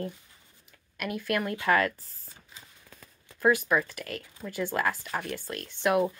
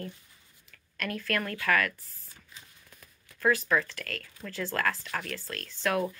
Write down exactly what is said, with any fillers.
any family pets' first birthday, which is last, obviously. So